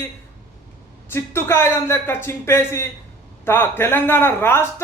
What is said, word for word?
చిత్తుకాయడం లెక్క చింపేసి తెలంగాణ రాష్ట్ర